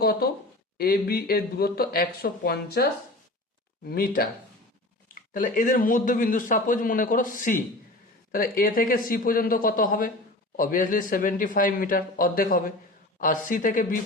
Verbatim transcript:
কত, A B এর দূরত্ব একশো পঞ্চাশ মিটার। তাহলে এদের মধ্যবিন্দু সাপোজ মনে করো সি, তাহলে এ থেকে সি পর্যন্ত কত হবে, অবভিয়াসলি সেভেন্টি ফাইভ মিটার, অর্ধেক হবে। আর সি থেকে বি